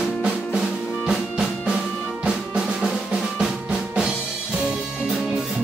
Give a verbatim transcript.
(no speech)